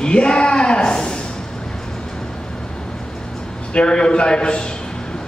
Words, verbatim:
Yes! Stereotypes